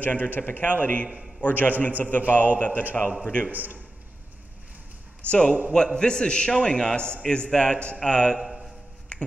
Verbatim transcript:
gender typicality or judgments of the vowel that the child produced. So what this is showing us is that uh,